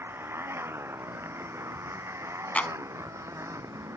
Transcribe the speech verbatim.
(no speech)